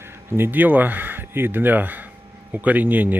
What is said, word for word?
не дело. И для укоренения